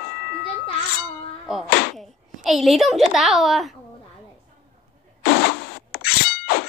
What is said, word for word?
唔准打我啊！哦 ，OK， 誒，你都唔准打我啊！